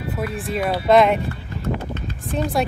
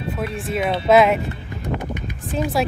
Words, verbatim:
forty zero, but seems like